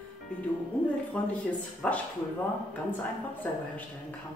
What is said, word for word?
wie du umweltfreundliches Waschpulver ganz einfach selber herstellen kannst.